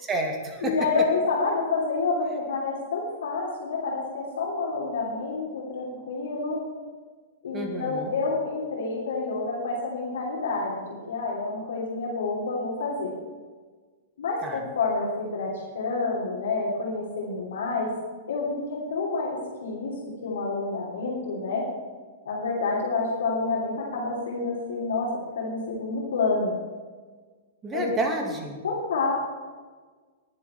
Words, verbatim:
Certo. E aí eu pensava: "Ai, vou fazer ioga porque parece tão fácil, né, parece que é só um alongamento tranquilo". Então Uhum. eu entrei pra ioga com essa mentalidade de que: "Ai, é uma coisinha boba, vou fazer". Mas Tá. conforme eu fui praticando, né, conhecendo mais, eu vi que é tão mais que isso, que um alongamento, né. Na verdade eu acho que o alongamento acaba sendo, assim, nossa, ficando em segundo plano. Por Verdade? total.